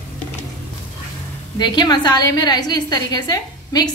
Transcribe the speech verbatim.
देखिए मसाले में राइस को इस तरीके से मिक्स